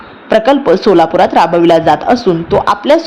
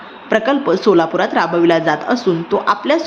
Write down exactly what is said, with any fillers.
प्रकल्प सोलापुरात राबविला जात असून तो आपल्या